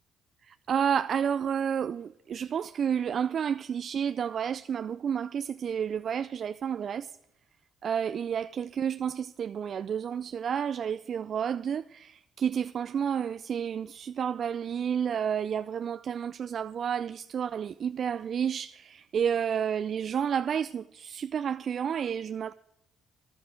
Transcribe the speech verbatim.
Euh, alors, euh, je pense que le- un peu un cliché d'un voyage qui m'a beaucoup marqué, c'était le voyage que j'avais fait en Grèce. Euh, il y a quelques, je pense que c'était bon, il y a deux ans de cela, j'avais fait Rhodes, qui était franchement, euh, c'est une super belle île. Euh, il y a vraiment tellement de choses à voir. L'histoire, elle est hyper riche et euh, les gens là-bas, ils sont super accueillants et je m'attendais